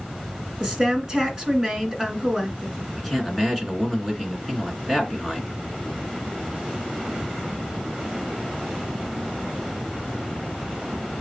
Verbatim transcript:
The stamp tax remained uncollected. I can't imagine a woman leaving a thing like that behind.